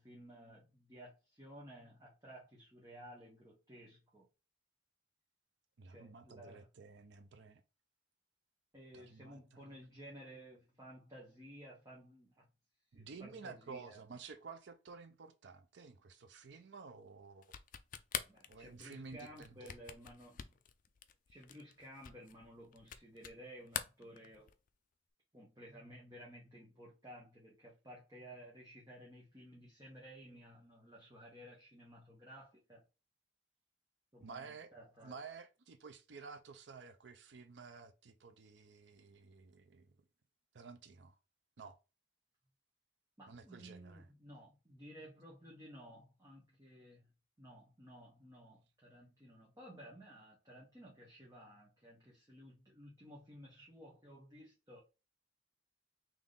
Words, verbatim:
film di azione a tratti surreale e grottesco. La cioè, Roma, troverete sempre... Eh, siamo un po' nel genere fantasia, fan... Dimmi fantasia. Una cosa, ma c'è qualche attore importante in questo film o, Beh, o è un film indipendente? Ma no... C'è Bruce Campbell, ma non lo considererei un attore completamente, veramente importante, perché a parte a recitare nei film di Sam Raimi, hanno la sua carriera cinematografica. Ma è, stata... ma è tipo ispirato, sai, a quei film tipo di Tarantino? No, ma, non è quel genere. No, direi proprio di no, anche... No, no, no, Tarantino no. Poi vabbè, a me a Tarantino piaceva anche, anche se l'ult- l'ultimo film suo che ho visto